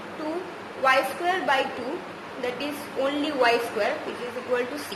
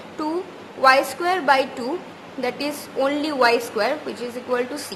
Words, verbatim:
to y square by two, that is only y square, which is equal to c.